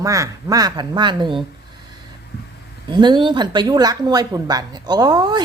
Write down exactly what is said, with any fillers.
มามาผันมาหนึ่งหนึ่งผันไปยุรักหน่วยผุนบันโอ้ย